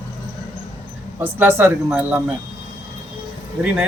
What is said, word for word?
First கிளாஸாக இருக்குமா எல்லாமே. Very nice.